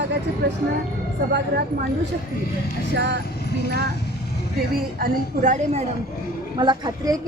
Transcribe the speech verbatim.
विभागाचे प्रश्न सभागृहात मांडू शकतील अशा वीणा देवी अनिल कुराडे मॅडम मला खात्री आहे की